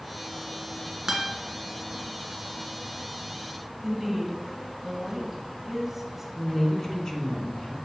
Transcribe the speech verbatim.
Indeed, the light is the language in Dreamland, yeah.